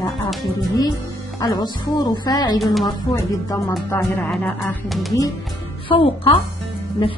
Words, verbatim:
آخره. العصفور فاعل مرفوع بالضمة الظاهرة على آخره. فوق